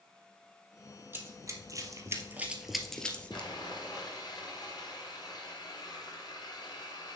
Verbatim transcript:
(no speech)